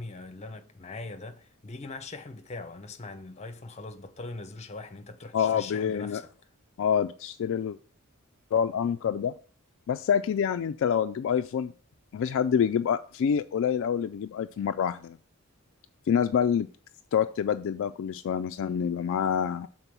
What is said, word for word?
اللي انا معايا ده بيجي مع الشاحن بتاعه. انا اسمع ان الايفون خلاص بطلوا ينزلوا شواحن، انت بتروح تشتري اه ب... الشاحن بنفسك. اه بتشتري اللي هو الانكر ده. بس اكيد يعني انت لو هتجيب ايفون، مفيش حد بيجيب آ- في قليل قوي اللي بيجيب ايفون مره واحده. في ناس بقى اللي بتقعد تبدل بقى كل شويه، مثلا يبقى معاه